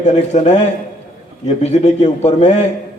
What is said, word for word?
connection है ये बिजली के ऊपर में